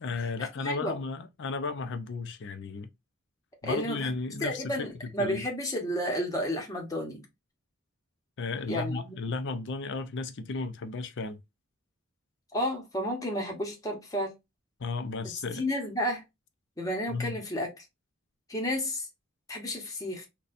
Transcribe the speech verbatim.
آه لا، انا بقى حلوة. ما انا بقى ما احبوش يعني. برضو إنه يعني نفس تقريبا فكرة ما ال... بيحبش ال- الض- اللحمة الضاني آه اللحمة يعني. اللحمة الضاني، اه في ناس كتير ما بتحبهاش فعلا. اه فممكن ما يحبوش الطرب فعلا. اه بس. بس في ناس بقى، بما اننا بنتكلم مم. في الاكل، في ناس ما بتحبش الفسيخ.